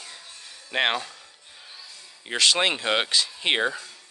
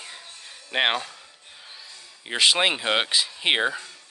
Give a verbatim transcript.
Now, your sling hooks here